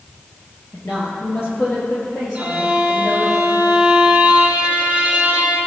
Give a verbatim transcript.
No, we must put a good face on it and know what it means.